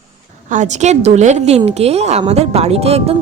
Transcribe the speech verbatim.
আজকে দোলের দিনকে আমাদের বাড়িতে একদম